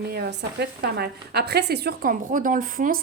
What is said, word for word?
Mais euh, ça peut être pas mal. Après, c'est sûr qu'en brodant le fond,